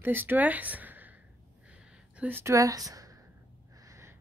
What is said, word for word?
this dress. So this dress